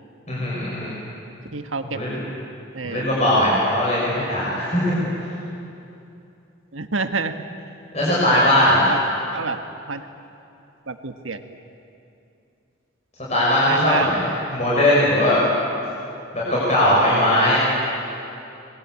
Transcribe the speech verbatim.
อือหือที่เขาเก็บผมเล่นเออ ผมเล่นเบาๆไงเขาก็เลยไม่ค่อยด่า แล้วสไตล์บ้านอ่ะพี่ก็แบบเขาแบบจุดเสียงสไตล์บ้านพี่ชอบแบบบ้านโมเดิร์นหรือว่าแบบแบบเก่าๆไม้ๆ